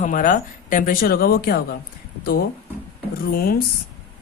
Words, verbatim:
हमारा टेम्परेचर होगा वो क्या होगा, तो रूम्स